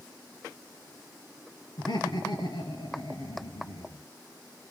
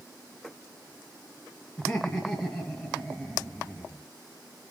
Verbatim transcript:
(no speech)